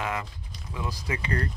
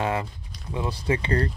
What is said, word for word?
uh, little sticker